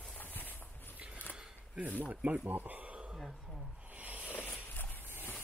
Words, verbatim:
Yeah, Mike, Moat Mart. Yeah,